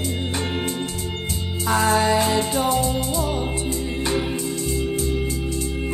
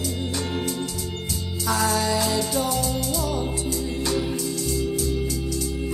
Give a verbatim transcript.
I don't want